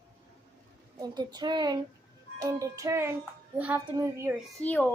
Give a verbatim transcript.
And to turn, and to turn, you have to move your heel